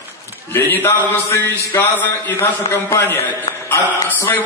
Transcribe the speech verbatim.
Леонид Августович Каза и наша компания от своего